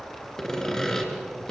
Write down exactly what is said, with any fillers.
(no speech)